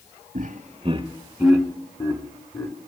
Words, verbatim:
(no speech)